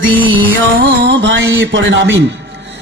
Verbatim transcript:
দিও ভাই, পড়েন আমিন।